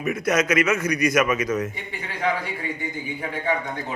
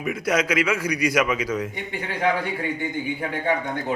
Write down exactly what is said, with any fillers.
ਵੀ ਤਿਆਰ ਕਰੀ ਵਾ ਖਰੀਦੀ ਸੀ ਆਪਾਂ ਕਿਤੋਂ ਇਹ ਪਿਛਲੇ ਸਾਲ ਅਸੀਂ ਖਰੀਦੀ ਸੀਗੀ ਸਾਡੇ ਘਰਦਿਆਂ ਦੇ